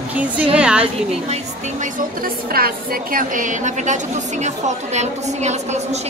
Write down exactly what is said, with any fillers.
quinze reais, menina. Tem mais, tem mais outras frases. É que, é, na verdade, eu tô sem a foto dela, eu tô sem elas, que elas não chegam.